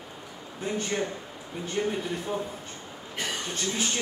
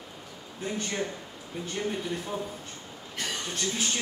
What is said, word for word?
będzie, będziemy dryfować. Rzeczywiście